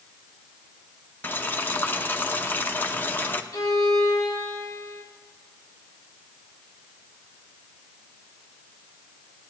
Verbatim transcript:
(no speech)